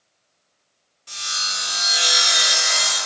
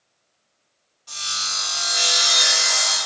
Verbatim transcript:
(no speech)